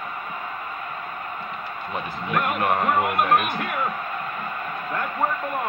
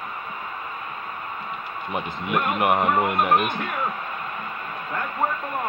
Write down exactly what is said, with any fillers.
I might just let you know how annoying that is. Back where it belongs.